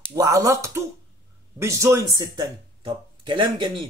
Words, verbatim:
وعلاقته بالجوينتس التانية. طب كلام جميل.